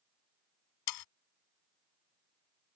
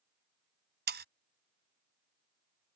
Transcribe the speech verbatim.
(no speech)